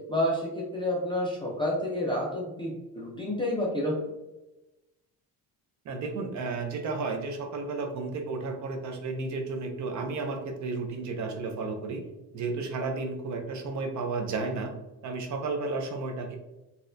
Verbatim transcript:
বা সেক্ষেত্রে আপনার সকাল থেকে রাত অবধি রুটিনটাই বা কিরকম? না দেখুন, অ্যা যেটা হয় যে সকালবেলা ঘুম থেকে ওঠার পরে তো আসলে নিজের জন্য একটু আমি আমার ক্ষেত্রে রুটিন যেটা আসলে ফলো করি। যেহেতু সারাদিন খুব একটা সময় পাওয়া যায় না, আমি সকালবেলার সময়টাকে